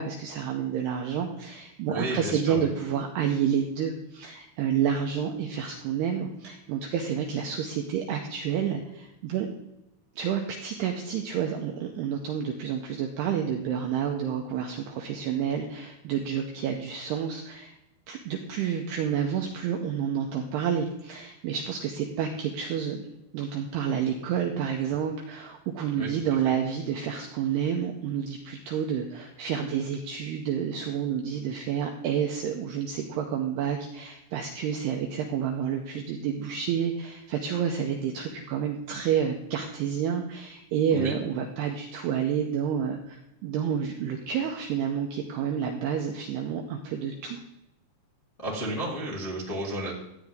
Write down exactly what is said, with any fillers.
parce que ça ramène de l'argent. Bon, Oui, après, bien c'est bien sûr, de oui. pouvoir allier les deux, heu, l'argent et faire ce qu'on aime. Mais en tout cas, c'est vrai que la société actuelle, bon, tu vois, petit à petit, tu vois, on on on entend de plus en plus de parler de burn-out, de reconversion professionnelle, de job qui a du sens. Plus de plus plus on avance, plus on en entend parler. Mais je pense que c'est pas quelque chose dont on parle à l'école, par exemple, ou qu'on nous Oui, dit tout à dans fait. la vie de faire ce qu'on aime. On nous dit plutôt de faire des études, heu, souvent on nous dit de faire S ou je ne sais quoi comme bac, parce que c'est avec ça qu'on va avoir le plus de débouchés. Enfin, tu vois, ça va être des trucs quand même très, heu, cartésiens et heu, Oui. on va pas du tout aller dans, heu, dans le cœur finalement, qui est quand même la base finalement un peu de tout. Absolument, oui, je je te rejoins là